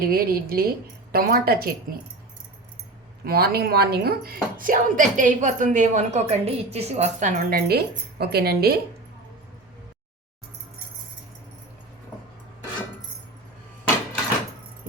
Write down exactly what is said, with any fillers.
వేడి ఇడ్లీ టమాటా chutney. Morning morning seven thirty అయిపోతుంది ఏమనుకోకండి, ఇచ్చేసి వస్తాను ఉండండి. ఓకేనండి.